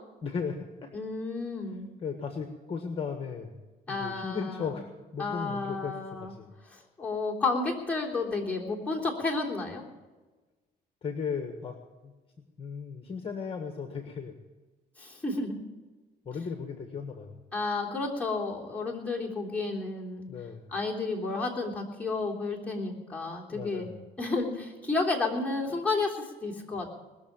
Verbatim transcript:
네. 음. 그 다시 꼬신 다음에 이제 힘든 추억 아. 못 보는 관계가 됐었어요 아. 다시. 어 관객들도 되게 못 본 척 해 줬나요? 되게 막 히 음 "힘세네." 하면서 되게 어른들이 보기엔 되게 귀여웠나 봐요. 아 그렇죠. 어른들이 보기에는 네. 아이들이 뭘 하든 다 귀여워 보일 테니까 되게 맞아요. 기억에 남는 순간이었을 수도 있을 것 같